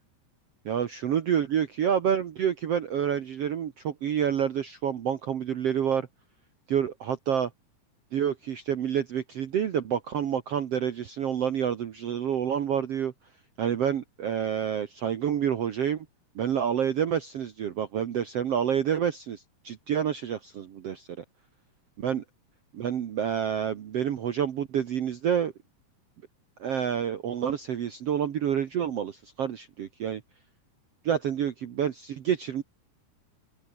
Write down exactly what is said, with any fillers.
Ya şunu diyor diyor ki ya ben diyor ki ben öğrencilerim çok iyi yerlerde şu an banka müdürleri var diyor. Hatta diyor ki işte milletvekili değil de bakan makan derecesine onların yardımcıları olan var diyor. Yani ben eee, saygın bir hocayım. Benimle alay edemezsiniz diyor. Bak benim derslerimle alay edemezsiniz. Ciddi yanaşacaksınız bu derslere. Ben ben eee, benim hocam bu dediğinizde eee, onların seviyesinde olan bir öğrenci olmalısınız kardeşim diyor ki. Yani zaten diyor ki ben sizi geçirmiş